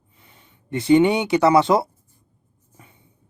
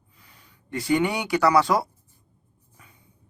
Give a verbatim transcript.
Di sini kita masuk.